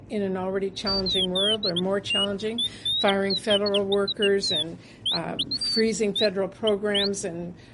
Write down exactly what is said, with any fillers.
In an already challenging world, or more challenging, firing federal workers and uh, freezing federal programs and